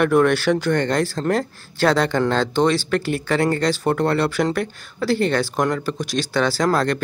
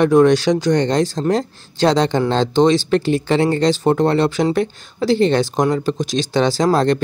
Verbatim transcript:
Duration जो है guys हमें ज़्यादा करना है। तो इस पर क्लिक करेंगे गाइस फोटो वाले ऑप्शन पे और देखिए गाइस कॉर्नर पे कुछ इस तरह से हम आगे